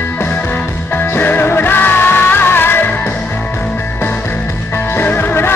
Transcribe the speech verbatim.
Tonight, tonight.